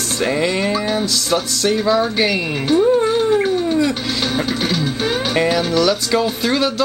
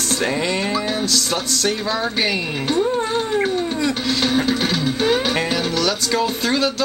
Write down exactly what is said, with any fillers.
And let's save our game. Woo! And let's go through the door.